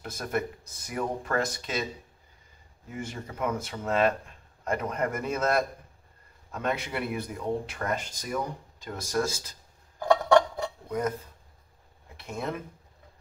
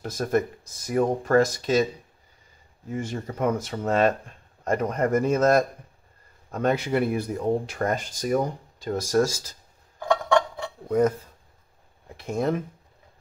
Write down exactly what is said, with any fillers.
specific seal press kit. Use your components from that. I don't have any of that. I'm actually going to use the old trash seal to assist with a can.